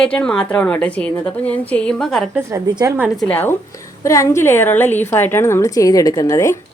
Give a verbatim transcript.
Pattern മാത്രമാണ് കേട്ടോ ചെയ്യുന്നത്. അപ്പോൾ ഞാൻ ചെയ്യുമ്പോൾ കറക്റ്റ് ശ്രദ്ധിച്ചാൽ മനസ്സിലാവും. ഒരു അഞ്ച് ലെയറുള്ള ലീഫായിട്ടാണ് നമ്മൾ ചെയ്തെടുക്കുന്നത്.